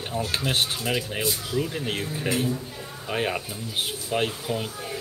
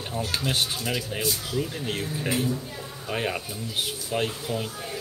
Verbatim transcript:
The Alchemist American Ale brewed in the U K by Adnams, five point